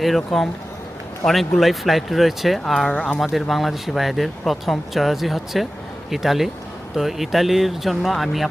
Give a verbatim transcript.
এরকম অনেকগুলাই ফ্লাইট রয়েছে। আর আমাদের বাংলাদেশি ভাইদের প্রথম চয়েসই হচ্ছে ইতালি। তো ইতালির জন্য আমি